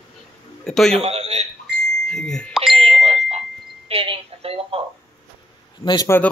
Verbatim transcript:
Ito yung... Sige. Naispada